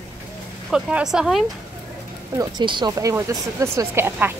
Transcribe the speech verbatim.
Got carrots at home? I'm not too sure, but anyway, let's, let's just get a packet.